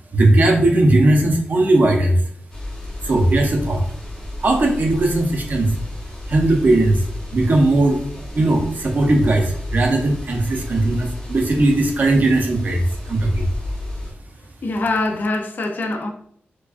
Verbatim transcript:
The gap between generations only widens. So here's a thought. How can education systems help the parents become more, you know, supportive guys rather than anxious containers? Basically, this current generation parents, I'm talking. Yeah, that's such an